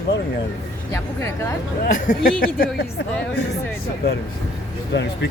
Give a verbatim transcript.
Var mı yani? Ya bugüne kadar iyi gidiyor yüzde, öyle söyleyeyim. Süpermiş. Süpermiş. Peki